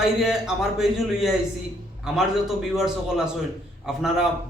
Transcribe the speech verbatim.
বাইরে আমার পেজও লইয়া আইছি, আমার যত ভিউয়ার সকল আছেন আপনারা